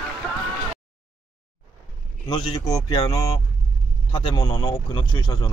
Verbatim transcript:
野尻港ピアの建物の奥の駐車場